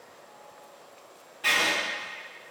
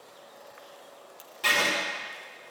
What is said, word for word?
(no speech)